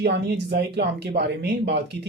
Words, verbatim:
यानी जज़ाइर कलाम के बारे में बात की थी।